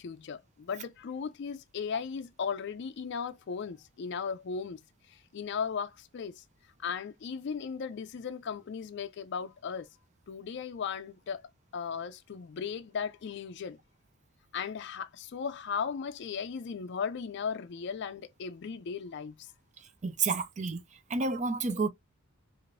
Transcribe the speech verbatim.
future. But the truth is, A I is already in our phones, in our homes, in our workplace, and even in the decision companies make about us. Today, I want uh, us to break that illusion. And ha- so, how much A I is involved in our real and everyday lives? Exactly. And I want to go.